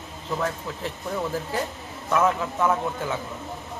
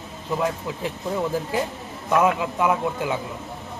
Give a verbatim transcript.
সবাই প্রোটেস্ট করে ওদেরকে তাড়া তাড়া করতে লাগলো।